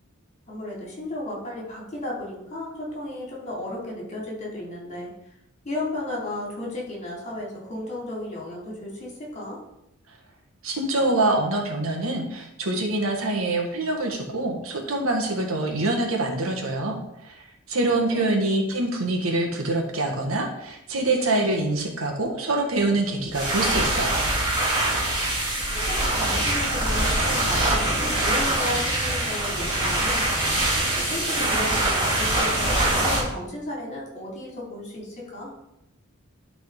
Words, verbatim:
아무래도 신조어가 빨리 바뀌다 보니까 소통이 좀 더 어렵게 느껴질 때도 있는데, 이런 변화가 조직이나 사회에서 긍정적인 영향도 줄 수 있을까? 신조어와 언어 변화는 조직이나 사회에 활력을 주고 소통 방식을 더 유연하게 만들어줘요. 새로운 표현이 팀 분위기를 부드럽게 하거나 세대 차이를 인식하고 서로 배우는 계기가 될 수 있어요. 팀에서 생긴 경험이 있다면, 실제 조직이나 기업에서 실제로 정신 사례는 어디에서 볼 수 있을까?